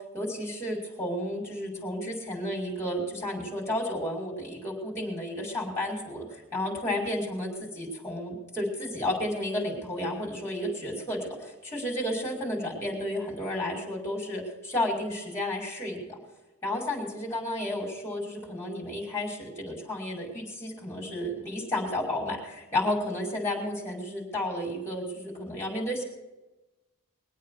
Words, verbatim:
尤其是从就是从之前的一个就像你说朝九晚五的一个固定的一个上班族，然后突然变成了自己从就是自己要变成一个领头羊，或者说一个决策者，确实这个身份的转变对于很多人来说都是需要一定时间来适应的。然后像你其实刚刚也有说，就是可能你们一开始这个创业的预期可能是理想比较饱满，然后可能现在目前就是到了一个就是可能要面对